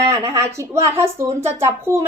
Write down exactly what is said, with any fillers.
นะคะคิดว่าถ้าศูนย์จะจับคู่